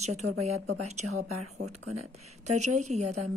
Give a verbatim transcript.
چطور باید با بچه ها برخورد کنند. تا جایی که یادم